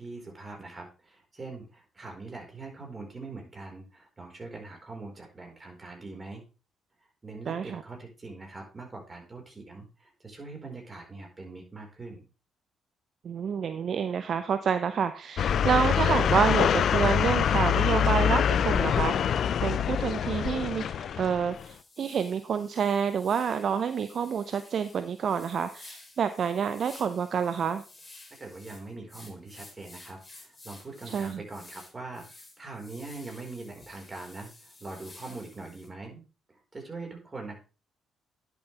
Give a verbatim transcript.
ที่สุภาพนะครับเช่นข่าวนี้แหละที่ให้ข้อมูลที่ไม่เหมือนกันลองช่วยกันหาข้อมูลจากแหล่งทางการดีไหมเน้นแลได้กเปลี่ยนข้อครับเท็จจริงนะครับมากกว่าการโต้เถียงจะช่วยให้บรรยากาศเนี่ยเป็นมิตรมากขึ้น อืมอย่างนี้นี่เองนะคะเข้าใจแล้วค่ะแล้วถ้าบอกว่าอยากจะเตือนเรื่องข่าวนโยบายรัฐกุมเหรอคะเป็นพูดทันทีที่มีเอ่อที่เห็นมีคนแชร์หรือว่ารอให้มีข้อมูลชัดเจนกว่านี้ก่อนนะคะแบบไหนเนี่ยได้ผลกว่ากันเหรอคะถ้าเกิดว่ายังไม่มีข้อมูลที่ชัดเจนนะครับลองพูดกใช่ลางๆไปก่อนครับว่าข่าวนี้ยังไม่มีแหล่งทางการนะรอดูข้อมูลอีกหน่อยดีไหมจะช่วยให้ทุกคนนะ